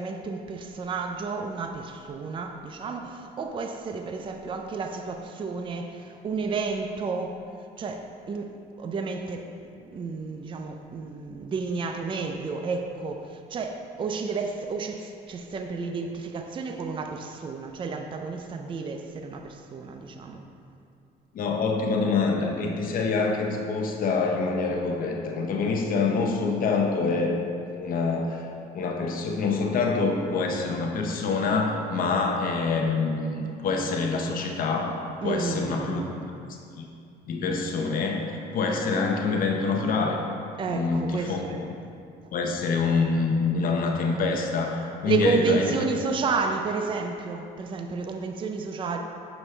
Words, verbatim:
un personaggio, una persona, diciamo, o può essere per esempio anche la situazione, un evento, cioè in, ovviamente mh, diciamo mh, delineato meglio, ecco, cioè o ci deve essere, o c'è, c'è sempre l'identificazione con una persona, cioè l'antagonista deve essere una persona, diciamo. No, ottima domanda, e ti sei anche risposta in maniera corretta. L'antagonista non soltanto è una una persona, non soltanto può essere una persona, ma eh, può essere la società, può essere una pluralità di persone, può essere anche un evento naturale, eh, un tifone, può essere un, una, una tempesta. Le convenzioni sociali, per esempio, per esempio, le convenzioni sociali.